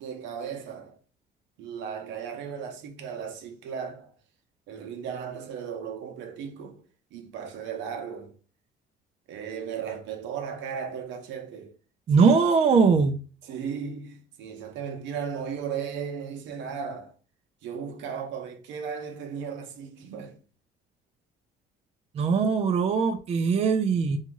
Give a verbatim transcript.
de cabeza, la que hay arriba de la cicla, la cicla, el rin de adelante se le dobló completico y pasé de largo. Eh, me raspé toda la cara, todo el cachete. ¡No! Sí, sin echarte mentira, no lloré, no hice nada. Yo buscaba para ver qué daño tenía la cicla. No, bro, qué heavy.